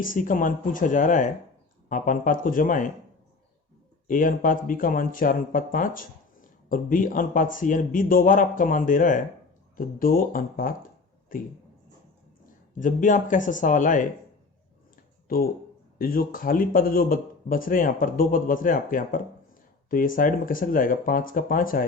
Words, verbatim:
सी का मान पूछा जा रहा है, आप अनुपात को जमाएं, ए अनुपात बी का मान चार अनुपात पाँच और बी अनुपात सी, यानी बी दो बार आपका मान दे रहा है तो दो अनुपात तीन। जब भी आपका ऐसा सवाल आए तो जो खाली पद जो बच रहे हैं यहाँ पर, दो पद बच रहे हैं आपके यहाँ पर, तो ये साइड में कैसे जाएगा, पाँच का पाँच आएगा।